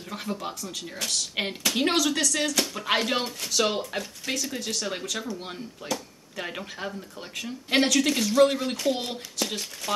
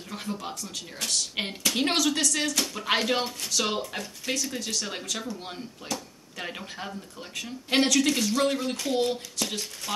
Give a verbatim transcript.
we don't have a box lunch near us. And he knows what this is, but I don't. So I basically just said, like, whichever one, like, that I don't have in the collection, and that you think is really, really cool to just buy.